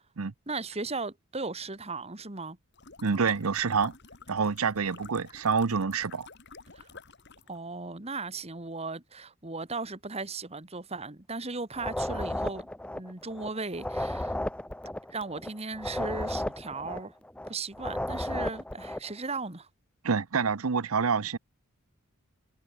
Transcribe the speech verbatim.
嗯，那学校都有食堂是吗？嗯，对，有食堂，然后价格也不贵，三欧就能吃饱。哦，那行，我我倒是不太喜欢做饭，但是又怕去了以后，嗯，中国胃让我天天吃薯条不习惯。但是，哎，谁知道呢？对，带点中国调料先。